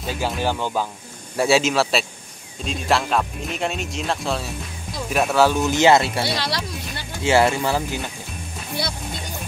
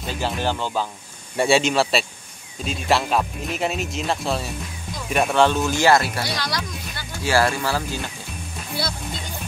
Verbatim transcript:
pegang di dalam lubang, nggak jadi meletek, jadi ditangkap. Ini kan ini jinak soalnya, tidak terlalu liar ikannya. Iya, hari malam jinak ya.